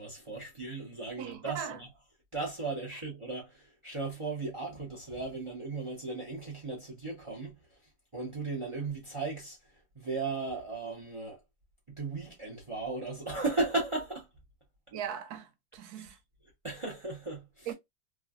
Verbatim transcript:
was vorspielen und sagen so, das war, das war der Shit. Oder stell dir vor, wie awkward das wäre, wenn dann irgendwann mal so deine Enkelkinder zu dir kommen und du denen dann irgendwie zeigst, wer ähm, The Weeknd war oder so. Ja, das ist...